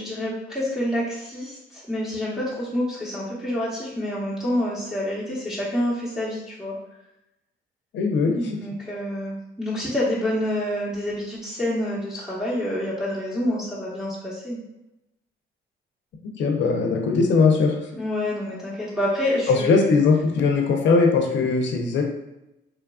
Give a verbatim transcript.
Je dirais presque laxiste, même si j'aime pas trop ce mot parce que c'est un peu péjoratif, mais en même temps, heu, c'est la vérité, c'est chacun fait sa vie, tu vois? Oui, bah, oui. Donc heu, donc si tu as des bonnes, heu, des habitudes saines, heu, de travail, il y a pas de raison, hein, ça va bien se passer. OK, bah, d'un côté, ça me rassure. Ouais, non mais t'inquiète. Bah, après je En tout cas, suis c'est l'exemple que tu viens de me confirmer parce que c'est exact